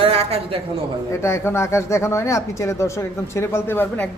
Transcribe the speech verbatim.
আকাশ দেখানো হয়নি, এটা এখন আকাশ দেখানো হয়নি। আপনি ছেলে দর্শক একদম ছেড়ে পালতে পারবেন।